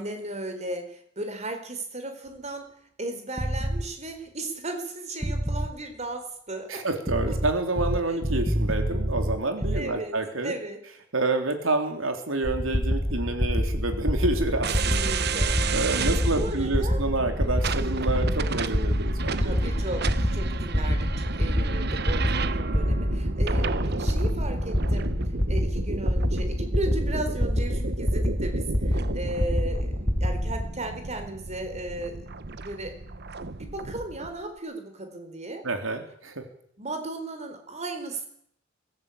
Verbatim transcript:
Aynen öyle. Böyle herkes tarafından ezberlenmiş ve istemsizce yapılan bir danstı. Çok doğru. Sen o zamanlar on iki yaşındaydın o zaman, değil mi aşağı Evet, yukarı? evet. Eee, ve tam aslında Yonca Evcimik dinleme yaşı da denilebilir aslında. Kesinlikle. Eee, nasıl Bu arada hatırlıyorsun onu arkadaşlarınla çok mu eğleniyordunuz bence? Tabii çok, çok dinlerdik, çok eğlenirdik ortaokul dönemi. Eee, şeyi fark ettim, eee, iki gün önce, iki gün önce biraz Yonca Evcimik izledik de biz. Eee, yani kendi kendi kendimize, eee, böyle bir bakalım ya ne yapıyordu bu kadın diye. He he. Madonna'nın aynıs